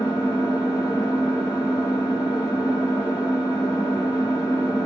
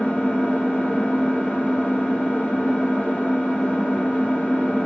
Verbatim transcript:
(no speech)